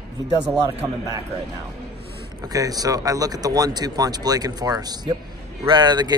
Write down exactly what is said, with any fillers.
He does a lot of coming back right now. Okay, so I look at the one two punch, Blake and Forrest. Yep. Right out of the gate.